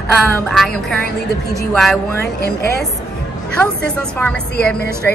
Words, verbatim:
Um, I am currently the P G Y one M S, Health Systems Pharmacy Administration